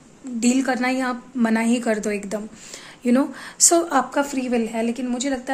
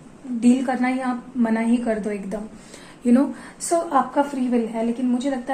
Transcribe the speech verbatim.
Deal करना ही आप मना ही कर दो एकदम, यू नो। सो आपका फ्री विल है, लेकिन मुझे लगता है